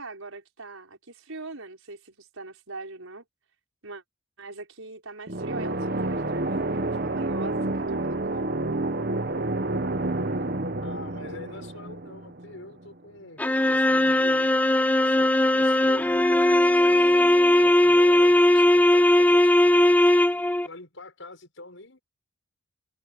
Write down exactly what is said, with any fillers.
Ah, agora que tá. Aqui esfriou, né? Não sei se você tá na cidade ou não. ma- Mas aqui tá mais frio. Eu não sou muito de dormir. Eu vou ficar banhosa, que eu durmo no colo. Ah, mas aí não é só ela não. Até eu tô com. Tô passando mal aqui. Sempre que esfria muito, eu fico incomodo, fico sem vontade de fazer as coisas. Pra limpar a casa, então, nem.